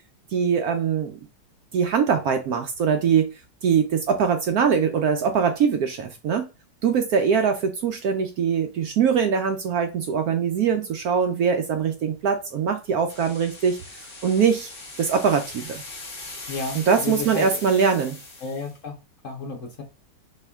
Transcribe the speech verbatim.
die, ähm die Handarbeit machst oder die die das operationale oder das operative Geschäft, ne? Du bist ja eher dafür zuständig, die die Schnüre in der Hand zu halten, zu organisieren, zu schauen, wer ist am richtigen Platz und macht die Aufgaben richtig und nicht das Operative. Ja, Und das muss man definitiv. erst mal lernen. Ja, ja, klar, klar, hundert Prozent.